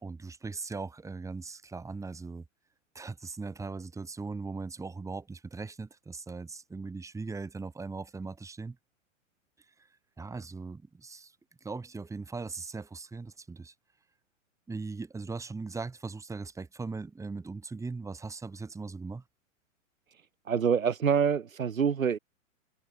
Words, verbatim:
Und du sprichst es ja auch, äh, ganz klar an. Also, das sind ja teilweise Situationen, wo man jetzt auch überhaupt nicht mit rechnet, dass da jetzt irgendwie die Schwiegereltern auf einmal auf der Matte stehen. Ja, also, das glaube ich dir auf jeden Fall, dass es sehr frustrierend ist für dich. Wie also, du hast schon gesagt, du versuchst da respektvoll mit äh, mit umzugehen. Was hast du da bis jetzt immer so gemacht? Also, erstmal versuche